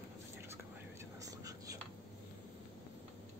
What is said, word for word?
Надо не разговаривать, она слышит все.